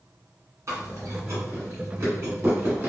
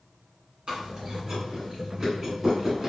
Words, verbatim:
(no speech)